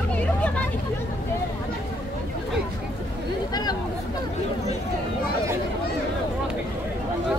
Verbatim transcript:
이렇게 많이 들렸는데.